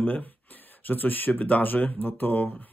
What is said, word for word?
że coś się wydarzy, no to